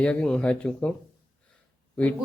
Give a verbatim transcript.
Ya que un hachu ko